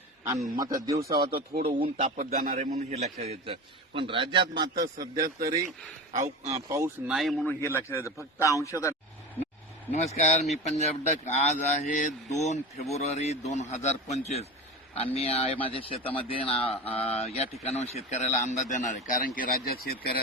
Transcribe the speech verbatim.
आणि मात्र दिवसावा तर थोडं ऊन तापत जाणार आहे म्हणून हे लक्षात घ्यायचं. पण राज्यात मात्र सध्या तरी पाऊस नाही म्हणून हे लक्षात घ्यायचं, फक्त अंशतः. नमस्कार, मी पंजाब डक. आज आहे दोन फेब्रुवारी दोन हजार पंचवीस आणि मी आहे माझ्या शेतामध्ये या ठिकाणाहून शेतकऱ्याला अंदाज देणार आहे, कारण की राज्यात शेतकऱ्या